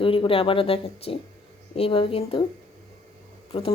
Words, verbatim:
তৈরি করে আবারও দেখাচ্ছি। এইভাবে কিন্তু প্রথমে